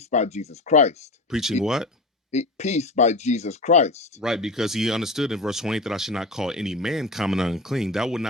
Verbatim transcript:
by Jesus Christ. Preaching he, what? He, peace by Jesus Christ. Right, because he understood in verse twenty that I should not call any man common unclean. That would not